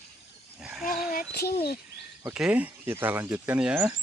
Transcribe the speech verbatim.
Ya. Sini. Oke, kita lanjutkan ya.